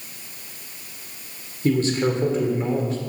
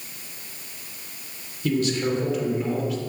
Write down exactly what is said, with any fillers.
He was careful to acknowledge